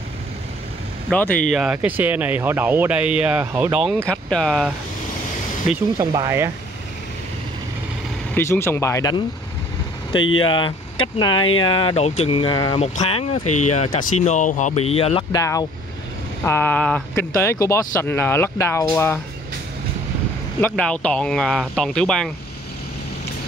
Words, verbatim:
Đó thì cái xe này họ đậu ở đây, họ đón khách đi xuống sông Bài á, đi xuống sông Bài đánh. Thì cách nay độ chừng một tháng thì casino họ bị lockdown, à, kinh tế của Boston là lockdown, lockdown toàn toàn tiểu bang.